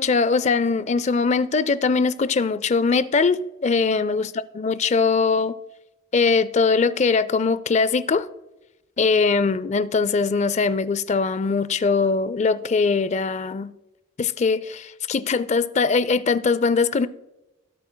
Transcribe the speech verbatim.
O sea, en, en su momento yo también escuché mucho metal, eh, me gustaba mucho eh, todo lo que era como clásico, em, entonces no sé, me gustaba mucho lo que era, es que, es que hay tantas, ta- hay, hay tantas bandas con